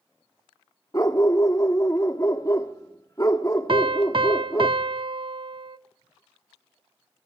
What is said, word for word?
(no speech)